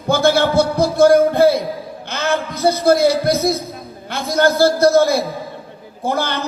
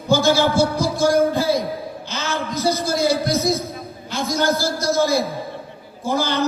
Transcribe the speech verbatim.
পতাকা ফুটফুট করে উঠে। আর বিশেষ করে এই প্রেসিস হাসিনা চোদ্দ দলের কোন